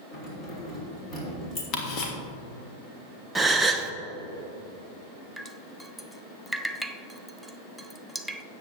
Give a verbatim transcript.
(no speech)